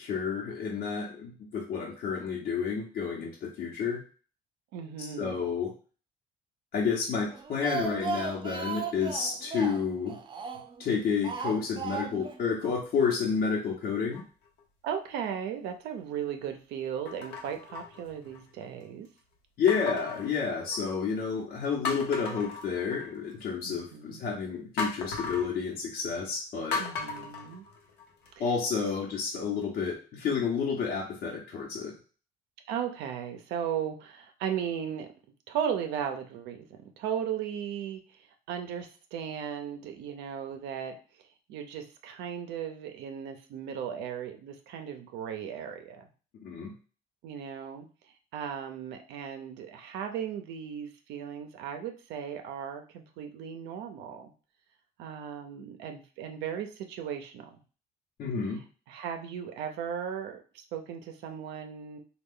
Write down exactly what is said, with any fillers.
sure in that with what I'm currently doing going into the future. So, I guess my plan right now then is to take a course in medical or a course in medical coding. Okay, that's a really good field and quite popular these days. Yeah, yeah, so, you know, I have a little bit of hope there in terms of having future stability and success, but Mhm. also just a little bit feeling a little bit apathetic towards it. Okay, so I mean, totally valid reason. Totally understand, you know, that you're just kind of in this middle area, this kind of gray area, Mhm. you know? Um, and having these feelings, I would say, are completely normal, um, and and very situational. Mhm. Have you ever spoken to someone